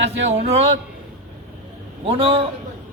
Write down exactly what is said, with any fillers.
কাছে অনুরোধ, কোনো